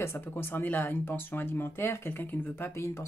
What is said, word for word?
Ça peut concerner la, une pension alimentaire, quelqu'un qui ne veut pas payer une pension